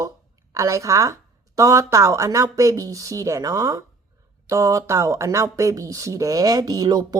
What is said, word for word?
อะไรคะต่อเต่าอันนาวเปบีชีเดเนาะต่อเต่าอันนาวเปบีชีเดดีโลโป